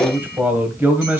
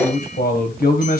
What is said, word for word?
which followed. Gilgamesh